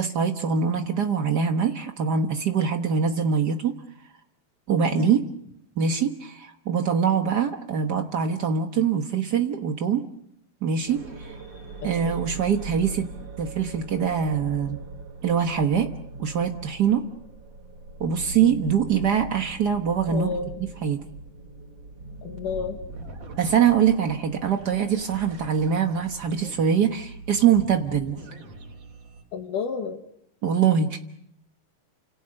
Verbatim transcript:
سلايد صغنونه كده وعليها ملح، طبعا اسيبه لحد ما ينزل ميته وبقليه ماشي. وبطلعه بقى بقطع عليه طماطم وفلفل وثوم ماشي، آه وشويه هريسه فلفل كده اللي هو الحراق وشويه طحينه. وبصي دوقي بقى احلى بابا غنوج الله هتاكليه في حياتك. الله. بس انا هقول لك على حاجه، انا الطريقه دي بصراحه متعلماها من واحده صاحبتي السوريه، اسمه متبل الله. والله.